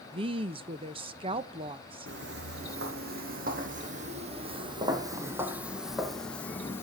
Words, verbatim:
These were their scalp locks.